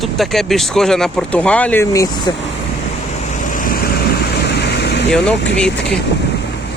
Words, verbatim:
Тут таке більш схоже на Португалію місце. І воно квітки.